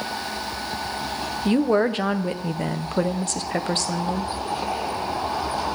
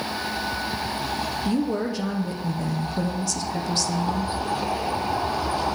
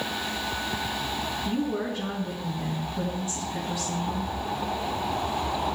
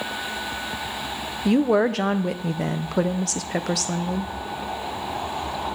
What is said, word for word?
You were John Whitney then, put in Missus Pepper slyly.